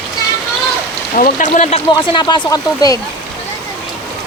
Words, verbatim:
Oh, huwag takbo ng takbo kasi napasok ang tubig.